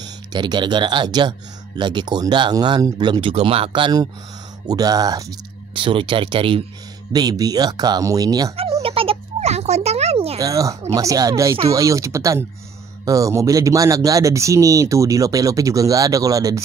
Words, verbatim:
Jadi gara-gara aja lagi kondangan, belum juga makan, udah suruh cari-cari baby. Ah kamu ini ya. Kan udah pada pulang kondangannya. Uh, masih ada selesai. Itu, ayo cepetan. Uh, mobilnya di mana? Nggak ada di sini. Tuh di Lope-Lope juga nggak ada kalau ada di